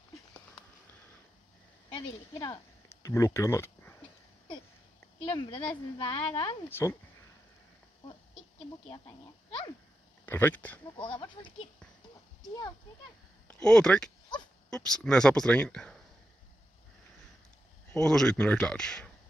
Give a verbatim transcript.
Jeg vil ikke da. Du må lukke den da. Glemmer det nesten hver gang. Sånn. Og ikke borti av lenger. Sånn. Perfekt. Nå går jeg i hvert fall ikke borti av lenger. Å, trekk. Ups, nesa på strengen. Og så skyter du deg klar.